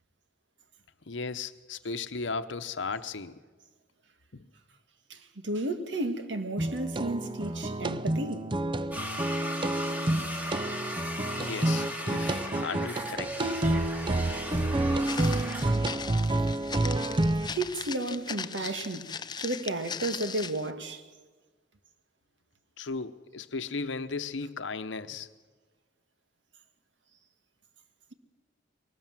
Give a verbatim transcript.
Yes, especially after sad scene. Do you think emotional scenes teach empathy? Yes, handled correctly. Kids learn compassion through the characters that they watch. True, especially when they see kindness.